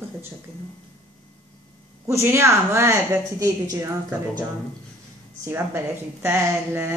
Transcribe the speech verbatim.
Cosa c'è che no? Cuciniamo, eh, piatti tipici della nostra regione. Sì, vabbè, le frittelle.